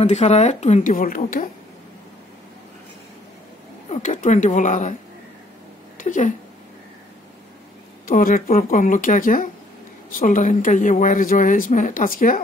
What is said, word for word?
दिखा रहा है twenty volt. Okay okay twenty volt आ रहा है, ठीक है। तो रेड प्रोब को हम लोग क्या किया, सोल्डरिंग का ये वायर जो है इसमें टच किया